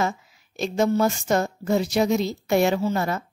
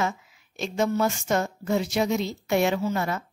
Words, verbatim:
एकदम मस्त घरच्या घरी तयार होणारा